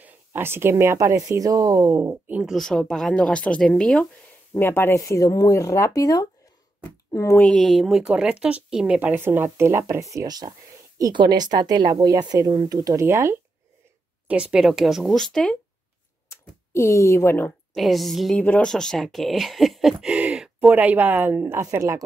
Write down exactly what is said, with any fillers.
Así que me ha parecido, incluso pagando gastos de envío, me ha parecido muy rápido, muy, muy correctos y me parece una tela preciosa. Y con esta tela voy a hacer un tutorial que espero que os guste. Y bueno, es libros, o sea que por ahí van a hacer la cosa.